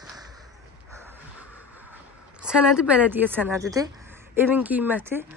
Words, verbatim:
Sənədi bələdiyyə sənədidir. Evin qiyməti